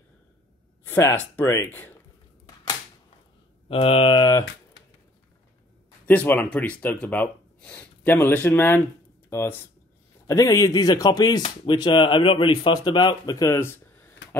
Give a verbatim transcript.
Fast break. Uh, this one I'm pretty stoked about. Demolition Man. Oh, it's, I think these are copies, which uh, I'm not really fussed about because I